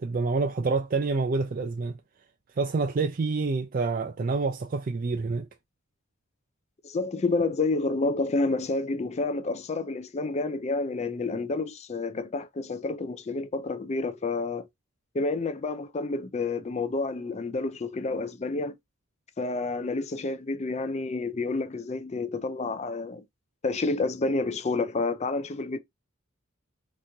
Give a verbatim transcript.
تبقى معمولة بحضارات تانية موجودة في الأزمان. فأصلا هتلاقي في ت- تنوع ثقافي كبير هناك. بالظبط، في بلد زي غرناطة فيها مساجد وفيها متأثرة بالإسلام جامد يعني، لأن الأندلس آه، كانت تحت سيطرة المسلمين فترة كبيرة. فبما إنك بقى مهتم ب- بموضوع الأندلس وكده وأسبانيا، فأنا لسه شايف فيديو يعني بيقول لك إزاي ت- تطلع آه، تأشيرة أسبانيا بسهولة. فتعال نشوف الفيديو.